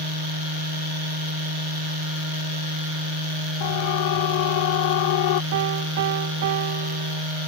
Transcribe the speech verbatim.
(no speech)